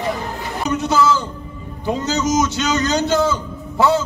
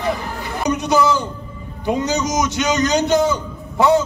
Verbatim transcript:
민주당 동래구 지역위원장 박